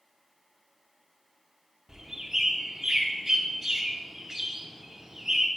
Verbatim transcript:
(no speech)